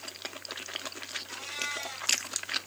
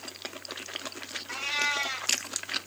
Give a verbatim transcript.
(no speech)